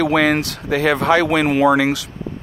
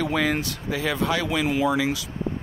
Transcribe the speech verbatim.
winds. They have high wind warnings.